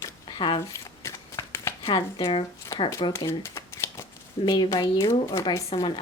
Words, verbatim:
have had their heart broken, maybe by you or by someone